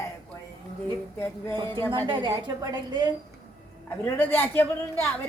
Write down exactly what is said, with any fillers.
രക്ഷപ്പെടല് അവരോട് ദേഷ്യപ്പെടില്ല. അവർ